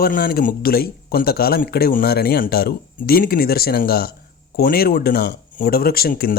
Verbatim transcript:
వాతావరణానికి ముగ్ధులై కొంతకాలం ఇక్కడే ఉన్నారని అంటారు. దీనికి నిదర్శనంగా కోనేరు ఒడ్డున వటవృక్షం కింద